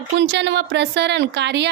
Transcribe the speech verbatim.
कुंचन व प्रसरण कार्य